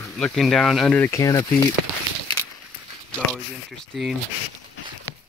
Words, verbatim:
Looking down under the canopy, it's always interesting.